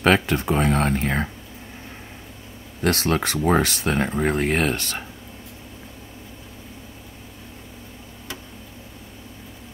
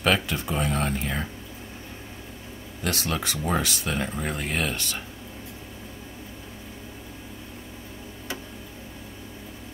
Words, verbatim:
perspective going on here. This looks worse than it really is.